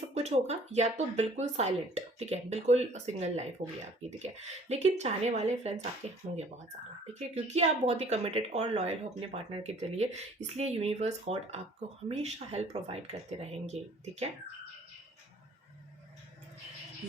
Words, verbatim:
सब कुछ होगा, या तो बिल्कुल साइलेंट, ठीक है, बिल्कुल सिंगल लाइफ होगी आपकी, ठीक है। लेकिन चाहने वाले फ्रेंड्स आपके होंगे बहुत सारे, ठीक है, क्योंकि आप बहुत ही कमिटेड और लॉयल हो अपने पार्टनर के लिए, इसलिए यूनिवर्स गॉड आपको हमेशा हेल्प प्रोवाइड करते रहेंगे, ठीक है।